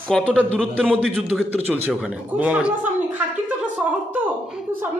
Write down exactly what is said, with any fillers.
কতটা দূরত্বের মধ্যে যুদ্ধক্ষেত্র চলছে ওখানে? সামনাসামনি, খাকি তো একটা শহর তো, কিন্তু